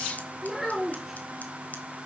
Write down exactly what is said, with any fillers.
No.